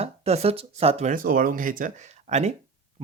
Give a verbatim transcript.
तसंच सात वेळेस ओवाळून घ्यायचं आणि